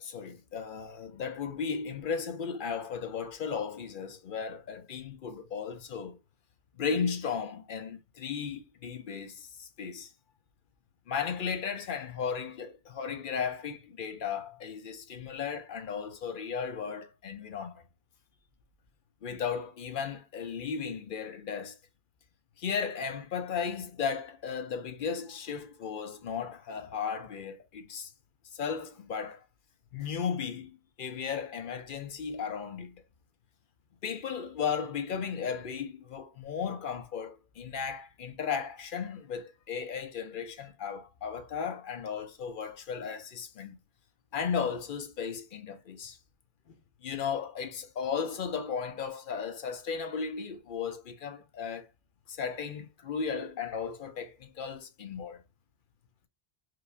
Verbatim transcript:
sorry, uh, that would be impressible uh, for the virtual offices where a team could also brainstorm in three D based space. Manipulators and hori- horographic data is a similar and also real world environment without even leaving their desk. Here, empathize that uh, the biggest shift was not her hardware itself, but new behavior emergency around it. People were becoming a bit more comfort in act, interaction with A I generation av- avatar and also virtual assessment and also space interface. You know, it's also the point of su- sustainability was become a certain cruel and also technicals involved.